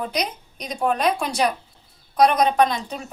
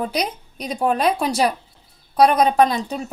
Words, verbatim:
போட்டு இது போல் கொஞ்சம் கொர கொரப்பாக நான் தூள்